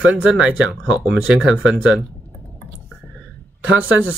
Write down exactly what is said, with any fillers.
纷争来讲，好，我们先看纷争，它三十